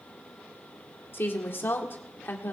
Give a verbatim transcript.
Season with salt, pepper,